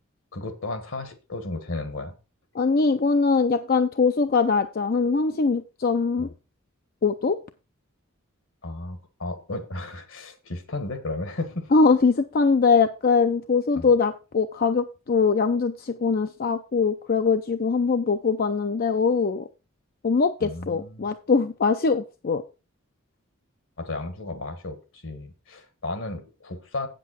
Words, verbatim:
그것도 한 사십 도 정도 되는 거야? 아니, 이거는 약간 도수가 낮아. 한 삼십육 점 오 도? 아, 아, 어, 비슷한데, 그러면? 어, 비슷한데 약간 도수도 낮고 가격도 양주치고는 싸고 그래가지고 한번 먹어봤는데 어우 못 먹겠어. 음, 맛도 맛이 없어. 맞아, 양주가 맛이 없지. 나는 국산